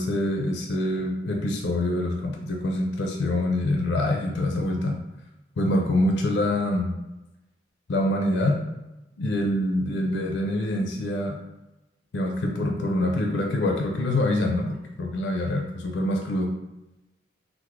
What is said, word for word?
ese, ese episodio de los campos de concentración y el Reich y toda esa vuelta, pues marcó mucho la, la humanidad y el, y el ver en evidencia, digamos que por, por una película que igual creo que lo suavizan, ¿no? Porque creo que en la vida real fue súper más crudo,